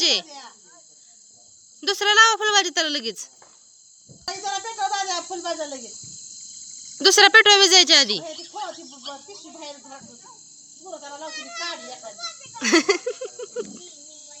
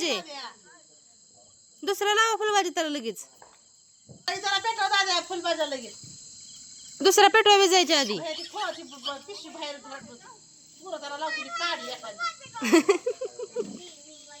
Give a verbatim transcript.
दुसरं लावा फुलभाजी तर लगेच दुसरा पेटवा विजायच्या आधी